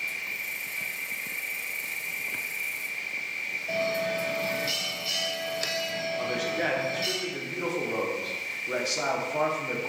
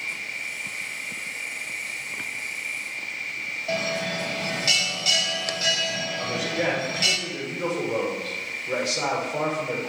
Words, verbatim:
Again, particularly these also roads where I saw far from their